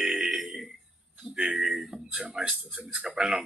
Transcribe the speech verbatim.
de, ¿cómo se llama esto? Se me escapa el nombre.